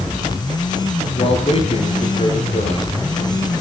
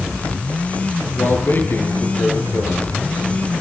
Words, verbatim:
While baking, prepare the filling.